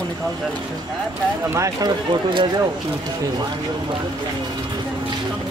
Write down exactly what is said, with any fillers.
निकाल फोटो दे दो।